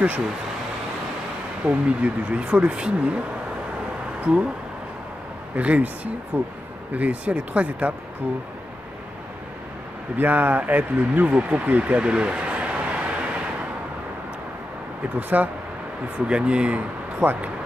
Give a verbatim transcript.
quelque chose au milieu du jeu. Il faut le finir pour réussir. Il faut réussir les trois étapes pour eh bien, être le nouveau propriétaire de l'Oasis. Et pour ça, il faut gagner trois clés.